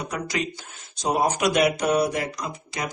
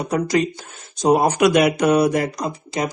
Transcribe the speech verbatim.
country. So after that, uh, that cap